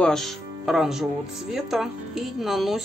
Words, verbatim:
Гуашь оранжевого цвета и наносим